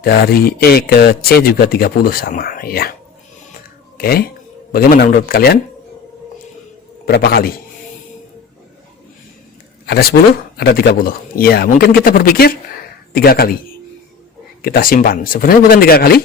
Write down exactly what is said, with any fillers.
Dari E ke C juga tiga puluh sama ya. Oke, bagaimana menurut kalian? Berapa kali? Ada sepuluh, ada tiga puluh. Ya, mungkin kita berpikir tiga kali. Kita simpan. Sebenarnya bukan tiga kali.